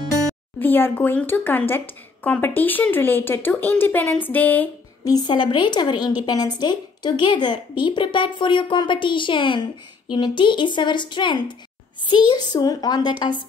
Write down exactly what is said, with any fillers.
We are going to conduct competition related to Independence Day. We celebrate our Independence Day together. Be prepared for your competition. Unity is our strength. See you soon on that auspicious